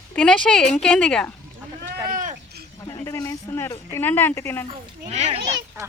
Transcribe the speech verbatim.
తినేసే ఇంకేందిగా అంటే తినేస్తున్నారు. తినండి అంటే తినండి.